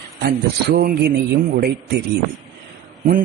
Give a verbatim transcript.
அந்த சோங்கினையும் உடைத்தெறியுது.